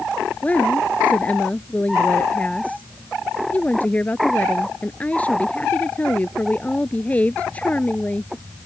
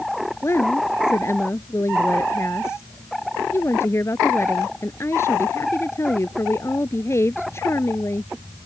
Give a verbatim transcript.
"Well," said Emma, willing to let it pass, "you want to hear about the wedding, and I shall be happy to tell you, for we all behaved charmingly."